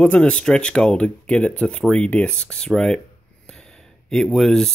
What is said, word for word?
It wasn't a stretch goal to get it to three discs, right? It was